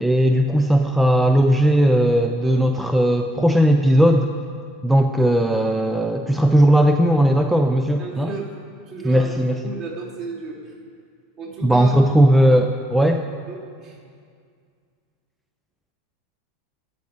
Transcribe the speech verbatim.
Et du coup, ça fera l'objet euh, de notre euh, prochain épisode. Donc, euh, tu seras toujours là avec nous, on est d'accord, monsieur? Bien Hein. sûr, toujours Merci, avec vous, merci. j'adore ces jeux. En tout Bah, on se cas, retrouve. euh, Ouais.